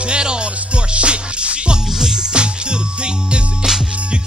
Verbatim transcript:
Bet all the store shit. Fucking with the beat to the beat is the